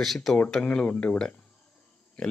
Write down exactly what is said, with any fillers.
കൃഷിത്തോട്ടങ്ങളും ഉണ്ട് ഇവിടെ.